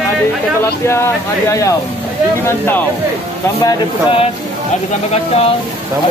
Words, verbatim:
Ada ikan tilapia, ada ayam. Ini mantau. Sambal ada pedas, ada sambal kacang.